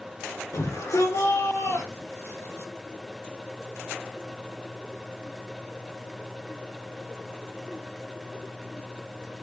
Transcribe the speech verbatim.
Come on!